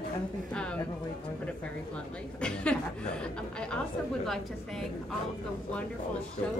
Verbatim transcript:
Um, to put it very bluntly. um, I also would like to thank all of the wonderful show